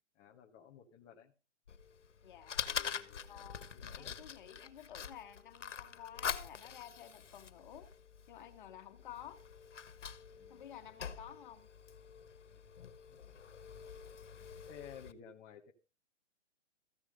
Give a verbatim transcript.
khá là rõ một nhân vật đấy. Dạ. Ờ, em cứ nghĩ em cứ tưởng là năm năm ngoái là nó ra thêm một phần nữa, nhưng mà ai ngờ là không có. Không biết là năm nay có không? Thế bình thường ngoài